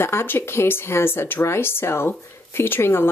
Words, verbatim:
The object case has a dry cell featuring a